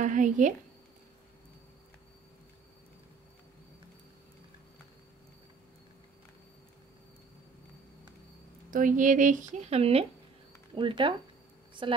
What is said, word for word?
है ये। तो ये देखिए हमने उल्टा